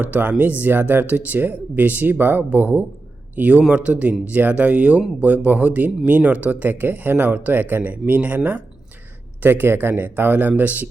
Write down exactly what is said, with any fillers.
অর্থ আমি, জিয়াদা অর্থ হচ্ছে বেশি বা বহু, ইউম অর্থ দিন, জিয়াদা ইউম বহুদিন, মিন অর্থ থেকে, হেনা অর্থ এখানে, মিন হেনা থেকে এখানে। তাহলে আমরা